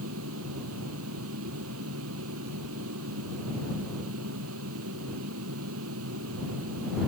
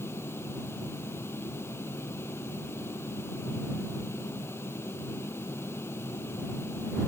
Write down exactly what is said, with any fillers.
(no speech)